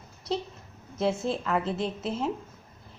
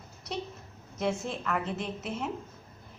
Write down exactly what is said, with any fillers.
ठीक, जैसे आगे देखते हैं।